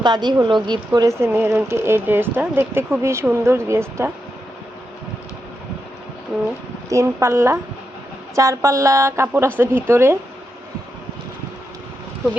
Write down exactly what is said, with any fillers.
দাদি হলো গিফট করেছে মেহেরুনকে এই ড্রেসটা, দেখতে খুবই সুন্দর ড্রেসটা। তিন পাল্লা চার পাল্লা কাপড় আছে ভিতরে, খুবই